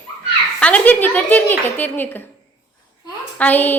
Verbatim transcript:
അങ്ങനെ തിരിഞ്ഞിക്ക തിരിഞ്ഞിക്ക തിരിഞ്ഞിക്ക ഐ